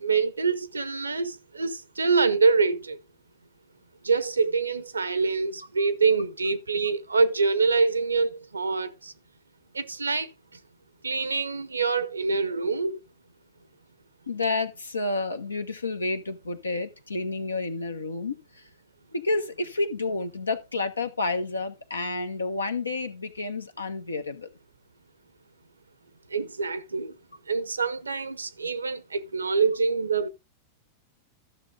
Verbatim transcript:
Mental stillness is still underrated. Just sitting in silence, breathing deeply, or journalizing your thoughts, it's like cleaning your inner room. That's a beautiful way to put it, cleaning your inner room. Because if we don't, the clutter piles up and one day it becomes unbearable. Exactly. And sometimes even acknowledging the